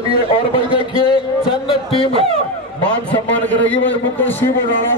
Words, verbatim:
और भाई देखिए जन्नत टीम मान सम्मान करेगी भाई मुकेश सिंह।